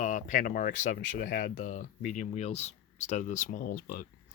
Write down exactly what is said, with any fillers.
uh, Panama R X seven should have had the medium wheels instead of the smalls, but